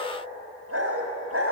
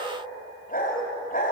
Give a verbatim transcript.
(no speech)